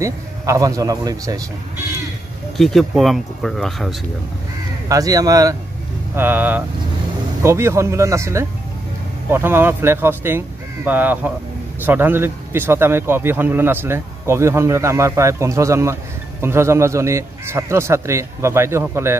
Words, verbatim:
আহ্বান জনাবলৈ বিচাৰিছোঁ। কি কি প্ৰগ্ৰাম ৰখা হৈছে? আজি আমাৰ কবি সন্মিলন আছিলে। প্ৰথম আমাৰ ফ্লেগ হোষ্টিং বা শ্ৰদ্ধাঞ্জলি পিছতে আমি কবি সন্মিলন আছিলে। কবি সন্মিলনত আমাৰ প্ৰায় পোন্ধৰজন পোন্ধৰজনজনী ছাত্ৰ ছাত্ৰী বা বাইদেউসকলে